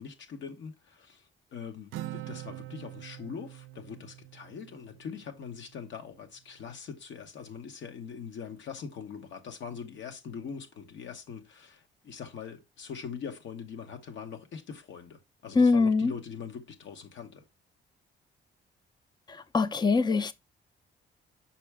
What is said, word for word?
Nichtstudenten. Das war wirklich auf dem Schulhof, da wurde das geteilt und natürlich hat man sich dann da auch als Klasse zuerst, also man ist ja in, in seinem Klassenkonglomerat, das waren so die ersten Berührungspunkte, die ersten, ich sag mal, Social-Media-Freunde, die man hatte, waren noch echte Freunde. Also das waren noch die Mhm. Leute, die man wirklich draußen kannte. Okay, richtig.